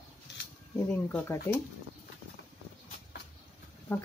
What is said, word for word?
ఇది ఇంకొకటి